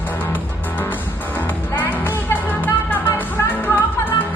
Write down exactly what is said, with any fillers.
และนี่ก็คือการประมาณครั้งของพลัง